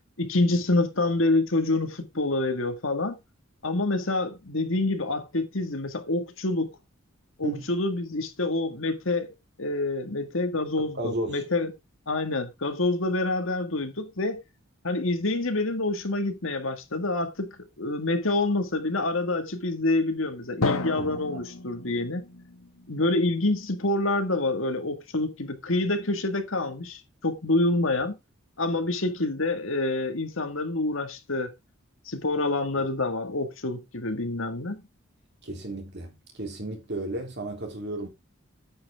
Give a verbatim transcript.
ikinci sınıftan beri çocuğunu futbola veriyor falan. Ama mesela dediğin gibi atletizm, mesela okçuluk. Okçuluğu biz işte o Mete e, Mete Gazoz'du. Gazoz. Mete aynen Gazoz'la beraber duyduk ve hani izleyince benim de hoşuma gitmeye başladı. Artık e, Mete olmasa bile arada açıp izleyebiliyorum mesela. İlgi alanı oluşturdu yeni. Böyle ilginç sporlar da var öyle okçuluk gibi. Kıyıda köşede kalmış, çok duyulmayan ama bir şekilde e, insanların uğraştığı spor alanları da var. Okçuluk gibi bilmem ne. Kesinlikle. Kesinlikle öyle. Sana katılıyorum.